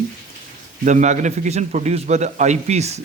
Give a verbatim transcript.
The magnification produced by the eyepiece